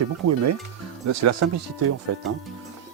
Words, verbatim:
J'ai beaucoup aimé, c'est la simplicité en fait. Hein.